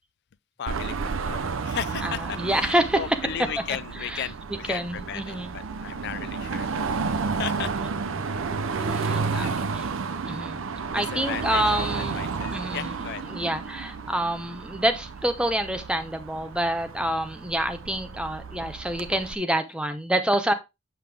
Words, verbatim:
family Uh, yeah. hopefully we can we can We we can can. prevent it, Mhm. but I'm not really sure. Um, Mhm. I think Disadvantage of um devices. Yeah, mhm, go ahead. yeah, um that's totally understandable, but um yeah, I think uh yeah, so you can see that one. That's also